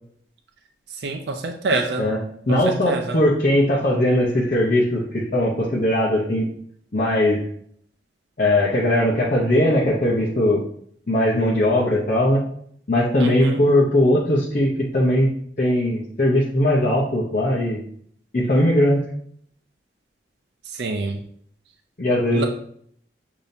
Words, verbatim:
Sim, com certeza. né? Com Não só certeza. por quem está fazendo esses serviços que são considerados assim mais é, que a galera não quer fazer, né? Que é serviço mais mão de obra e tal, né? Mas também Uhum. por, por outros que, que também têm serviços mais altos lá e, e são imigrantes. Sim. E às vezes, N-